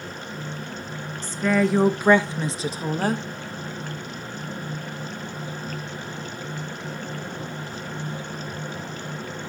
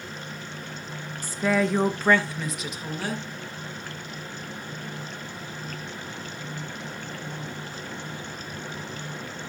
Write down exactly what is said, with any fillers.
Spare your breath, Mister Toller.